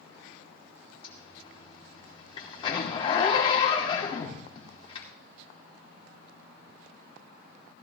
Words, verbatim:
(no speech)